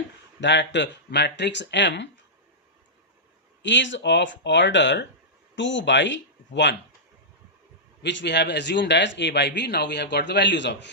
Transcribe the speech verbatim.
that uh, matrix M is of order two by one, which we have assumed as A by B. Now we have got the values of.